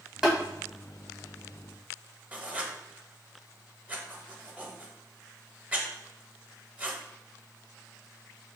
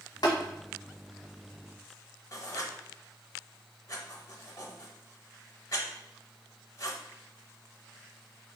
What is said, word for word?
(no speech)